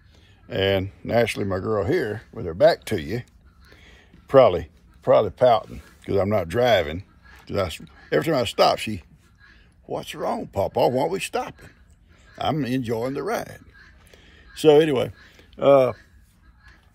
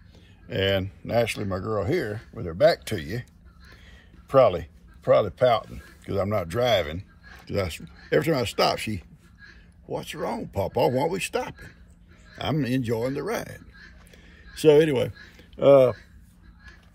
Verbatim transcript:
And naturally, my girl here, with her back to you, probably, probably pouting because I'm not driving. Because I, every time I stop, she, what's wrong, Papa? Why are we stopping? I'm enjoying the ride. So anyway, uh,